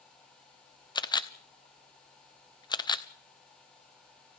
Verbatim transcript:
(no speech)